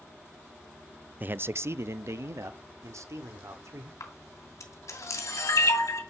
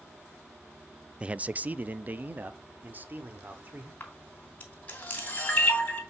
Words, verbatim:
They had succeeded in digging it up and stealing about three